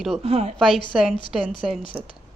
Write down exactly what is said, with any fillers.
Five cents ten cents आहेत.